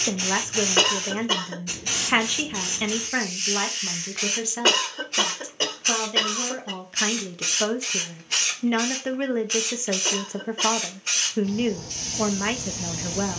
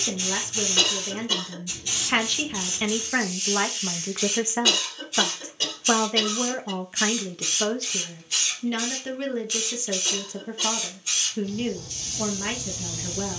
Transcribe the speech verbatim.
been less willing to abandon them, had she had any friends like-minded with herself. But, while they were all kindly disposed to her, none of the religious associates of her father, who knew, or might have known her well,